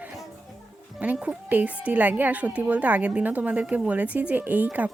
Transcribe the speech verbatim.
মানে খুব টেস্টি লাগে। আর সত্যি বলতে আগের দিনও তোমাদেরকে বলেছি যে এই কাকু